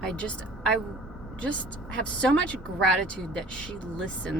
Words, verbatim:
I just, I just have so much gratitude that she listens.